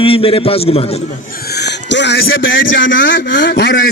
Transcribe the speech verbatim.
भी मेरे पास घुमा देना। तो ऐसे बैठ जाना और